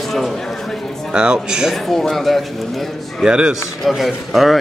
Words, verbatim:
Ouch. That's full round action, isn't it? Yeah, it is. Okay. All right.